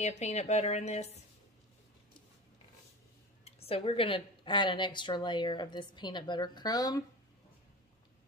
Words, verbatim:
of peanut butter in this. So we're going to add an extra layer of this peanut butter crumb.